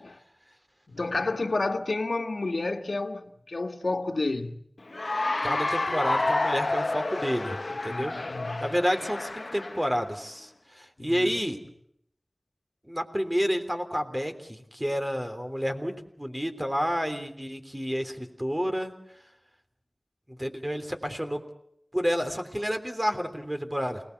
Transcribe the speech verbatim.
Então, cada temporada tem uma mulher que é o, que é o foco dele. Cada temporada tem uma mulher que é o foco dele, entendeu? Na verdade, são cinco temporadas. E aí, na primeira, ele tava com a Beck, que era uma mulher muito bonita lá e, e que é escritora. Entendeu? Ele se apaixonou por ela. Só que ele era bizarro na primeira temporada.